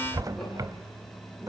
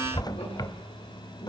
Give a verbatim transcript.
(no speech)